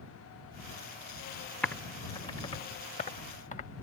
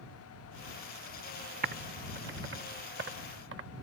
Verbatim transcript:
(no speech)